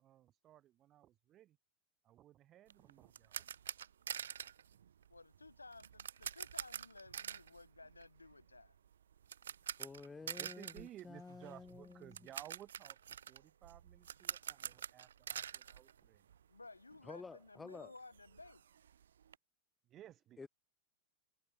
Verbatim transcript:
uh, started when I was ready, I wouldn't have had to leave y'all. Well, the two times, the, the two times you left, you wasn't got nothing to do with that. Yes, it did, Mister Joshua, because y'all would talk for forty-five minutes to an hour after I said I was ready. Bro, you hold up, hold up. Yes, because